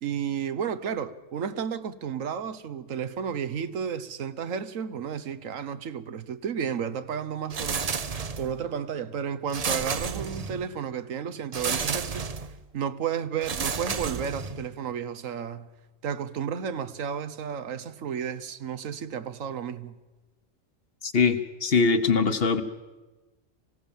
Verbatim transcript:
Y bueno, claro, uno estando acostumbrado a su teléfono viejito de sesenta hercios, uno decide que, ah, no, chico, pero esto estoy bien, voy a estar pagando más por, por otra pantalla. Pero en cuanto agarras un teléfono que tiene los ciento veinte hercios, no puedes ver, no puedes volver a tu teléfono viejo. O sea, te acostumbras demasiado a esa, a esa fluidez. No sé si te ha pasado lo mismo. Sí, sí, de hecho me pasó